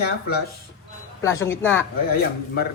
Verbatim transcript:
Flash. Flash yung gitna. Ay, ayan. Mar